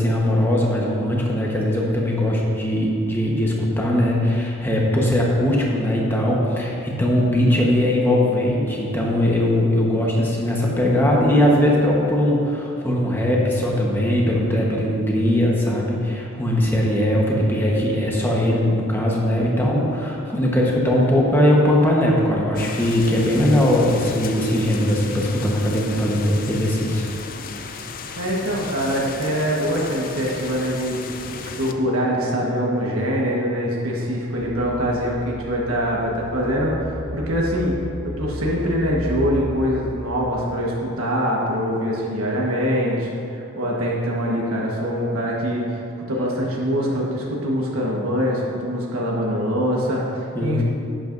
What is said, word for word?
amorosa, mais romântica, né, que às vezes eu também gosto de, de, de escutar, né, é, por ser acústico, né, e tal. Então o beat ele é envolvente, então eu, eu gosto assim nessa pegada, e às vezes troco por um, por um rap só também, pelo trap da Hungria, sabe, o M C Ariel, o Felipe Rec, é só ele no caso, né, então quando eu quero escutar um pouco, aí eu ponho panela, cara, eu acho que, que é bem legal esse, esse gênero assim, pra escutar na academia, fazendo exercício. É, então, cara, é hoje a gente vai procurar de saber algum gênero, né, específico ali para a ocasião que a gente vai estar tá, tá fazendo, porque assim, eu tô sempre, né, de olho em coisas novas para escutar, para ouvir assim diariamente, ou até então ali, cara, eu sou um cara que escuta bastante música, eu escuto música no banho, escuto música lavando louça, enfim.